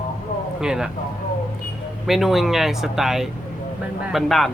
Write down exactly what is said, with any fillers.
นี่แหละเมนูง่ายๆสไตล์บ้านๆ